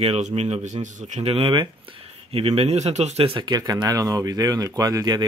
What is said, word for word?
Los mil novecientos ochenta y nueve, y bienvenidos a todos ustedes aquí al canal a un nuevo video en el cual el día de